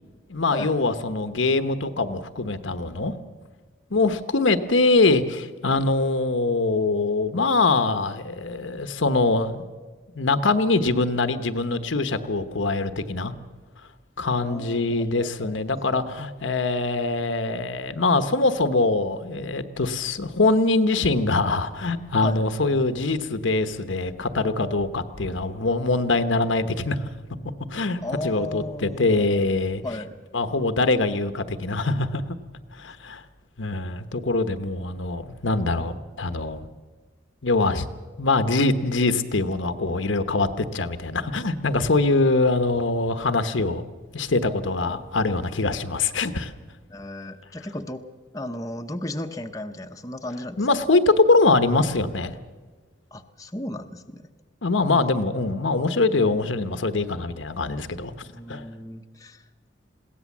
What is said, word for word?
まあ、要はそのゲームとかも含めたものも含めて、あのーまあ、えーその中身に自分なり、自分の注釈を加える的な感じですね。だから、えーまあ、そもそも、えーっと、す本人自身が、あの、そういう事実ベースで語るかどうかっていうのはも問題にならない的なあのあ立場を取ってて、あ、はい。まあ、ほぼ誰が言うか的なうん、ところでもう、あの、なんだろう、あの、要は、まあ、事実、事実っていうものはこう、いろいろ変わってっちゃうみたいな、なんかそういう、あの、話をしてたことがあるような気がします。えー、じゃあ結構ど、あの、独自の見解みたいな、そんな感じなんでまあ、すか？そういったところもありますよね。あ、そうなんですね。あまあまあ、でも、うん、まあ、面白いといえば面白いので、まあ、それでいいかな、みたいな感じですけど。うーん